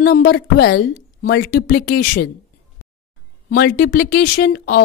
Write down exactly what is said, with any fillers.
Number twelve. Multiplication. Multiplication of